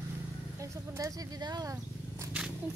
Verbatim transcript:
Yang sepedasi di dalam.